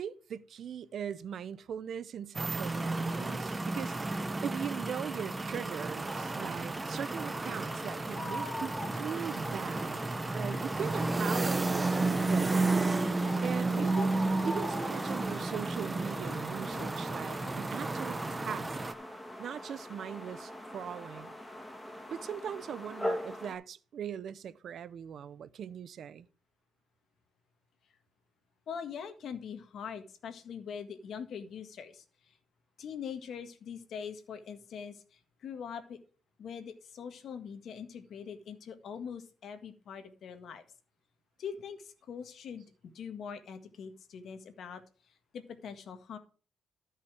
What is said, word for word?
think the key is mindfulness and self awareness. Because if you know your triggers, like certain accounts that can make you feel bad, uh, you feel empowered instead of guilty. And if you even schedule your social media usage like actual tasks, not just mindless scrolling. But sometimes I wonder if that's realistic for everyone. What can you say? Well, yeah, it can be hard, especially with younger users. Teenagers these days, for instance, grew up with social media integrated into almost every part of their lives. Do you think schools should do more educate students about the potential harm?